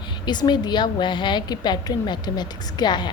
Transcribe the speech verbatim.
इसमें दिया हुआ है कि पैटर्न मैथमेटिक्स क्या है।